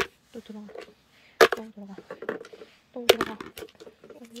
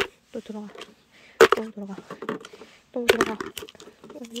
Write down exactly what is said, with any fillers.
또 들어가. 또 들어가. 또 들어가.